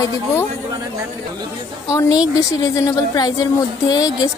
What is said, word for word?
দিব অনেক বেশি রিজনেবল প্রাইজের মধ্যে গেস্ট